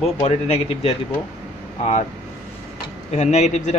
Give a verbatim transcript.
Positive negative দিয়ে দিব। আর এখানে নেগেটিভ যেটা